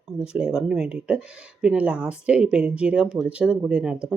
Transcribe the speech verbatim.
ഒന്ന് ഫ്ലേവറിന് വേണ്ടിയിട്ട്. പിന്നെ ലാസ്റ്റ് ഈ പെരുംജീരകം പൊടിച്ചതും കൂടി ഇതിനകത്ത്